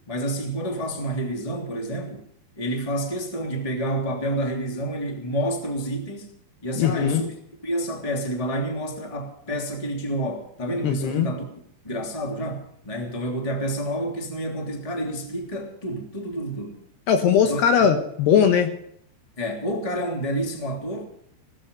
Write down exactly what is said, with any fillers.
Mas assim, quando eu faço uma revisão, por exemplo, ele faz questão de pegar o papel da revisão, ele mostra os itens e assim, ah, eu Uhum. substituí essa peça. Ele vai lá e me mostra a peça que ele tirou. Ó, tá vendo que isso aqui tá Uhum. tudo engraçado já? Né? Então eu botei a peça nova, porque senão ia acontecer. Cara, ele explica tudo, tudo, tudo, tudo. É o famoso Então, cara bom, né? é, ou o cara é um belíssimo ator,